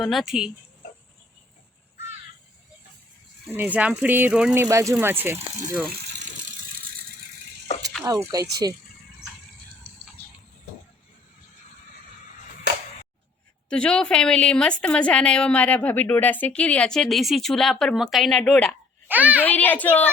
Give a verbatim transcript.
નથી અને જામફળી રોડની બાજુમાં છે. જો આવું કંઈ છે. તો જો ફેમિલી, મસ્ત મજાના એવા મારા ભાભી ડોડા શેકી રહ્યા છે દેશી ચૂલા પર મકાઈના ડોડા. તમે જોઈ રહ્યા છો.